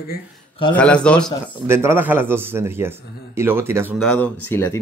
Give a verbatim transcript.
¿Qué? Jalas, jalas dos, de entrada jalas dos energías. Ajá. Y luego tiras un dado, si le atinas